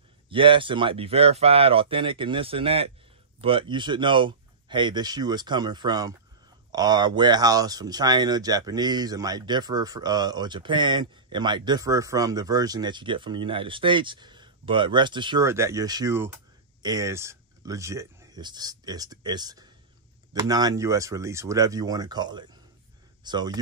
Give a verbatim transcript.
Yes, it might be verified, authentic, and this and that, but you should know, hey, this shoe is coming from our warehouse from China, Japanese. It might differ, uh, or Japan. It might differ from the version that you get from the United States, but rest assured that your shoe is legit. It's, it's, it's the non-U S release, whatever you want to call it. So you